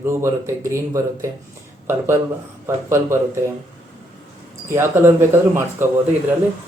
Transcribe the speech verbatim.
Blue ಬರುತ್ತೆ, green ಬರುತ್ತೆ, purple purple ಬರುತ್ತೆ. ಯಾವ ಕಲರ್ ಬೇಕಾದರೂ ಮಾಡಿಸ್ಕೋಬೋದು ಇದರಲ್ಲಿ.